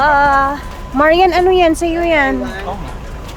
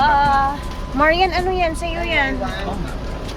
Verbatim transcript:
Ah, uh, Marian, ano yan? Sa'yo yan.